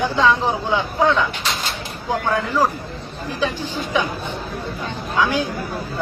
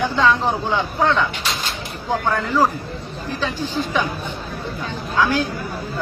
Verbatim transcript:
एकदा अंगावर गुलाल पडला कोपराने लोटली ही त्यांची सिस्टम. आम्ही